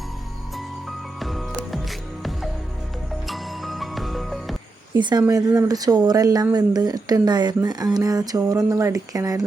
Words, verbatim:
ഈ സമയത്ത് നമ്മുടെ ചോറെല്ലാം വെന്തിട്ടുണ്ടായിരുന്നു. അങ്ങനെ ആ ചോറൊന്ന് വടിക്കണമായിരുന്നു.